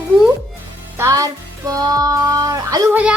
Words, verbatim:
তারপর আলু ভাজা,